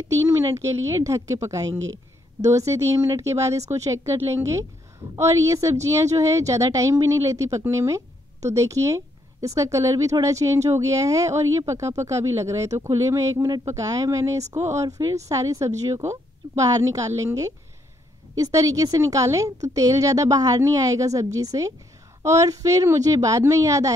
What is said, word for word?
तीन मिनट के लिए ढक के पकाएंगे। दो से तीन मिनट के बाद इसको चेक कर लेंगे। और ये सब्जियां जो है ज़्यादा टाइम भी नहीं लेती पकने में। तो देखिए इसका कलर भी थोड़ा चेंज हो गया है और ये पका पका भी लग रहा है। तो खुले में एक मिनट पकाया है मैंने इसको और फिर सारी सब्जियों को बाहर निकाल लेंगे। इस तरीके से निकालें तो तेल ज़्यादा बाहर नहीं आएगा सब्जी से। और फिर मुझे बाद में याद आया